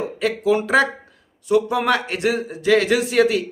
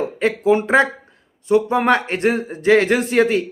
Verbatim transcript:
એક કોન્ટ્રાક્ટ સોંપવામાં એજન્સી જે એજન્સી હતી